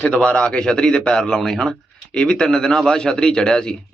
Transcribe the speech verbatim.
ਉੱਥੇ ਦੁਬਾਰਾ ਆ ਕੇ ਛਤਰੀ ਦੇ ਪੈਰ ਲਾਉਣੇ ਹਨ। ਇਹ ਵੀ ਤਿੰਨ ਦਿਨਾਂ ਬਾਅਦ ਛਤਰੀ ਚੜ੍ਹਿਆ ਸੀ।